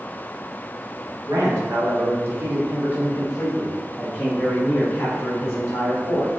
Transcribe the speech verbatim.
Grant, however, defeated Pemberton completely and came very near capturing his entire corps.